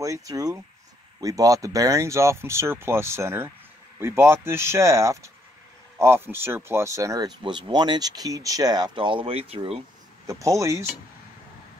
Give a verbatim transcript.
way through. We bought the bearings off from Surplus Center. We bought this shaft off from Surplus Center. It was one inch keyed shaft all the way through. The pulleys